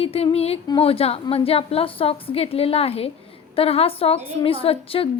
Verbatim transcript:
इथे मी एक मोजा म्हणजे आपला सॉक्स घेतलेला आहे. तर हा सॉक्स मी स्वच्छ